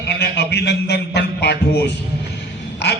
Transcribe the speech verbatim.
અને અભિનંદન પણ પાઠવું છું.